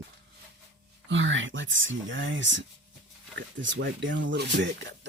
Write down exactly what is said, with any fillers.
All right, let's see, guys. Got this wiped down a little bit. Got